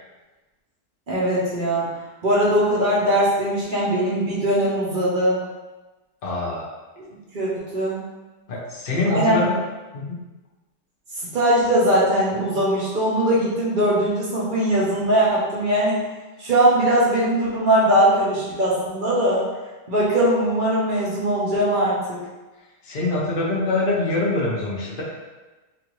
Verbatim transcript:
Evet ya. Bu arada o kadar ders demişken benim bir dönem uzadı. Kötü. Bak, senin Aynen. hatırladığın... Hı hı. Staj da zaten uzamıştı. Onu da gittim dördüncü sınıfın yazında yaptım. Yani şu an biraz benim durumlar daha karışık aslında da. Bakalım, umarım mezun olacağım artık. Senin hatırladığım kadarıyla bir yarım dönem uzamıştı, değil mi?